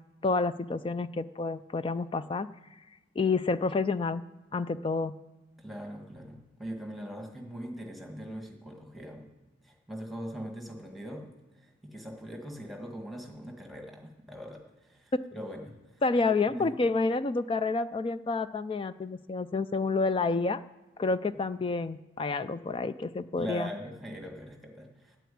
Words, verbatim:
todas las situaciones que pues, podríamos pasar y ser profesional ante todo. Claro, claro. Oye, Camila, la verdad es que es muy interesante lo de psicología. Me has dejado totalmente sorprendido y quizás podría considerarlo como una segunda carrera, la verdad. Pero bueno. Estaría bien porque imagínate tu carrera orientada también a tu investigación según lo de la I A. Creo que también hay algo por ahí que se podría. Claro, ahí lo que rescatar.